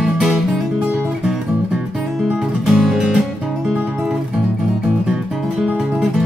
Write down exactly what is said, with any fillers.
(no speech)